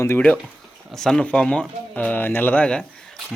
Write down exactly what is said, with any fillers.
ಒಂದು ವಿಡಿಯೋ ಸಣ್ಣ ಫಾರ್ಮು ನೆಲದಾಗ